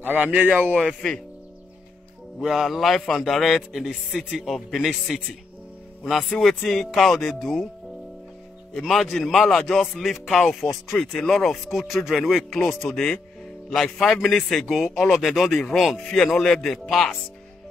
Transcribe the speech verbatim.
Aramieya O F A. We are live and direct in the city of Benin City. When I see what cow they do, imagine Mala just leave cow for street. A lot of school children were close today. Like five minutes ago, all of them don't they run. Fear not let them pass.